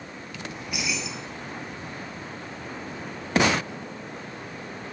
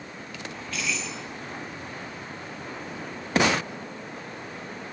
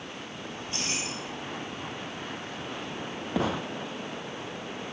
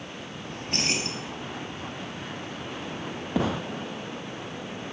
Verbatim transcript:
(no speech)